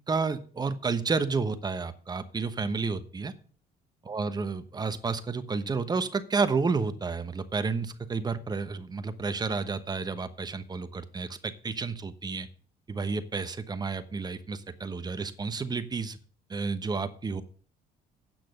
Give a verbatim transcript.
का और कल्चर जो होता है आपका, आपकी जो फैमिली होती है और आस-पास का जो कल्चर होता है, उसका क्या रोल होता है? मतलब पेरेंट्स का कई बार प्रे मतलब प्रेशर आ जाता है जब आप पैशन फ़ॉलो करते हैं, एक्सपेक्टेशंस होती हैं कि भाई ये पैसे कमाए, अपनी लाइफ़ में सेटल हो जाए, रिस्पॉन्सिबिलिटीज़ अ, जो आपकी हो